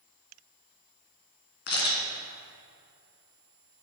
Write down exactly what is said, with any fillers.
(no speech)